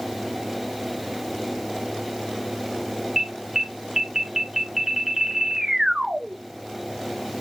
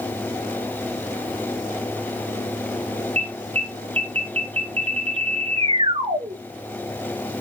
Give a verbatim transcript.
(no speech)